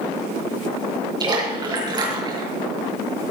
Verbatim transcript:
(no speech)